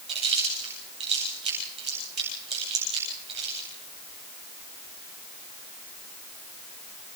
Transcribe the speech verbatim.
(no speech)